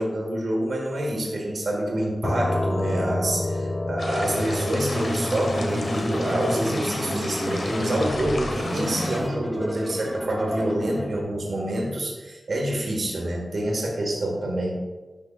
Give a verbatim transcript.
jogando o jogo, mas não é isso, que a gente sabe que o impacto, né, as, as lesões que eles sofrem devido aos exercícios extremos, ao jogo em si, é um jogo, vamos dizer, de certa forma violento em alguns momentos, é difícil, né? Tem essa questão também.